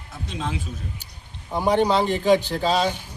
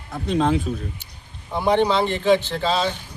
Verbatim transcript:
આપની માંગ શું છે? અમારી માંગ એક જ છે કે આ